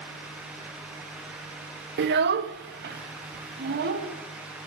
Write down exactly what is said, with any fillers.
Hello? Hmm?